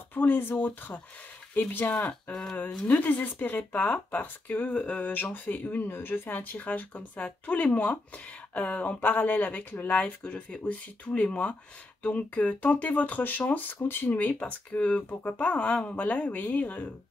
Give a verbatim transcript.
Pour les autres, eh bien, euh, ne désespérez pas parce que euh, j'en fais une, je fais un tirage comme ça tous les mois, euh, en parallèle avec le live que je fais aussi tous les mois. Donc, euh, tentez votre chance, continuez parce que pourquoi pas, hein, voilà, oui, euh,